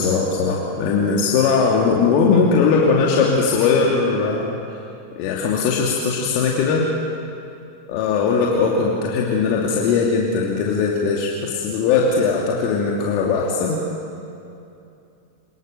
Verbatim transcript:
السرعة بصراحة، لأن السرعة م- ممكن أقول لك وأنا شاب صغير، آه، يعني خمستاشر ستاشر سنة كده، آه، أقول لك أه كنت أحب إن أنا أبقى سريع جدا كده زي فلاش، بس دلوقتي أعتقد إن الكهرباء أحسن.